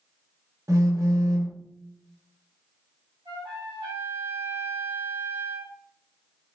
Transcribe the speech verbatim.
(no speech)